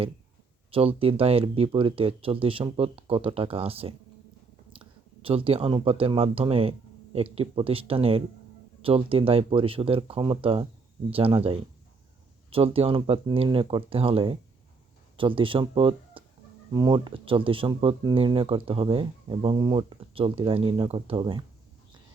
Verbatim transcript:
চলতি দায়ের বিপরীতে চলতি সম্পদ কত টাকা আছে। চলতি অনুপাতের মাধ্যমে একটি প্রতিষ্ঠানের চলতি দায় পরিশোধের ক্ষমতা জানা যায়। চলতি অনুপাত নির্ণয় করতে হলে চলতি সম্পদ মোট চলতি সম্পদ নির্ণয় করতে হবে এবং মোট চলতি দায় নির্ণয় করতে হবে।